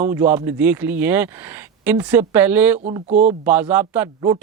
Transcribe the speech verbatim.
जो आपने देख ली हैं, इनसे पहले उनको बाज़ाब्ता नोटिस